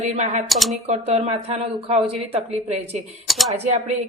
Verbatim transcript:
શરીરમાં હાથ પગની કળતર, માથાનો દુખાવો જેવી તકલીફ રહે છે. તો આજે આપણે